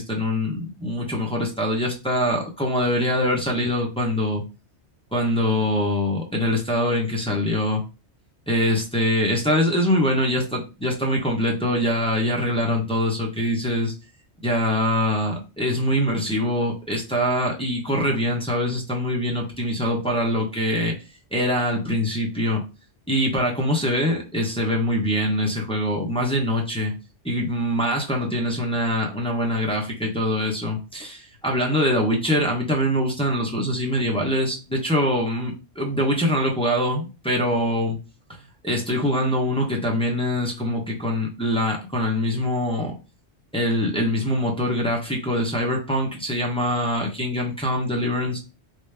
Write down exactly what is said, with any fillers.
está en un mucho mejor estado. Ya está como debería de haber salido cuando, cuando en el estado en que salió. Este, está, es, es muy bueno, ya está, ya está muy completo, ya, ya arreglaron todo eso que dices, ya es muy inmersivo, está y corre bien, ¿sabes? Está muy bien optimizado para lo que era al principio. Y para cómo se ve, eh, se ve muy bien ese juego, más de noche y más cuando tienes una, una buena gráfica y todo eso. Hablando de The Witcher, a mí también me gustan los juegos así medievales. De hecho, mm, The Witcher no lo he jugado, pero estoy jugando uno que también es como que con la, con el mismo, el, el mismo motor gráfico de Cyberpunk. Se llama Kingdom Come Deliverance.